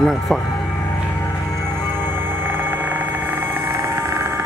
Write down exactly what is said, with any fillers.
Not fun.